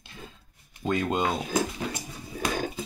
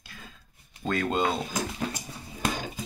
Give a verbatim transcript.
we will